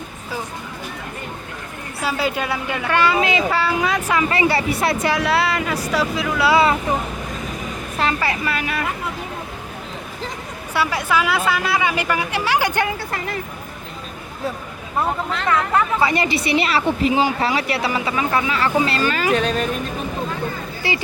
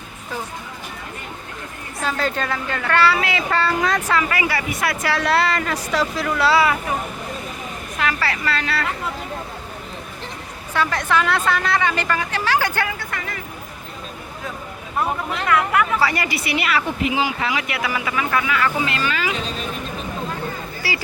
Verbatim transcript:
Tuh. Sampai dalam-dalam. Rame banget sampai nggak bisa jalan. Astagfirullah. Tuh. Sampai mana? Sampai sana-sana rame banget. Emang nggak jalan ke sana? Loh, mau kemana? Pokoknya di sini aku bingung banget ya teman-teman, karena aku memang